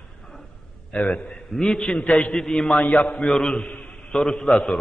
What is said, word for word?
Evet, niçin tecdid iman yapmıyoruz sorusu da sorulur.